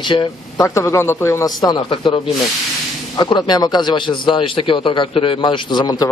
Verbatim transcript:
Tak to wygląda tutaj u nas w Stanach, tak to robimy. Akurat miałem okazję właśnie znaleźć takiego trochę, który ma już to zamontowane.